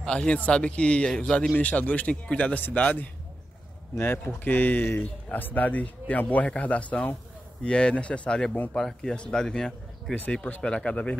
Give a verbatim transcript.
A gente sabe que os administradores têm que cuidar da cidade, né? Porque a cidade tem uma boa arrecadação e é necessário, é bom para que a cidade venha crescer e prosperar cada vez mais.